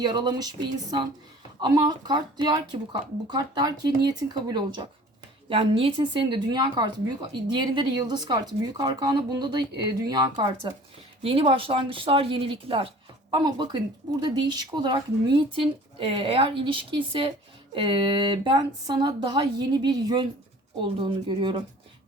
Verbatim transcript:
yaralamış bir insan. Ama kart diyor ki bu kart, bu kart der ki niyetin kabul olacak. Yani niyetin senin de dünya kartı, büyük, diğerinde de yıldız kartı, büyük arkana, bunda da e, dünya kartı. Yeni başlangıçlar, yenilikler. Ama bakın burada değişik olarak niyetin e, eğer ilişki ise e, ben sana daha yeni bir yön olduğunu görüyorum.